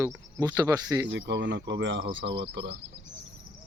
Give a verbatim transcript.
বুঝতে পারছি যে কবে না কবে আহস আবার তোরা।